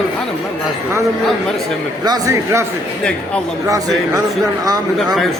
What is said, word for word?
Hanımlar razı. Hanımlar sevmek. Razı, razı. Ne Allah razı. Hanımdan amin, amin.